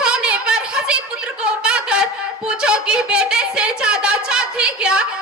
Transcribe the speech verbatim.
होने पर हंसी पुत्र को पाकर पूछो कि बेटे से ज्यादा चाहते क्या।